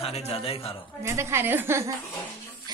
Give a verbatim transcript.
अरे ज्यादा ही खा रहा हूँ। ज्यादा खा रहे हो।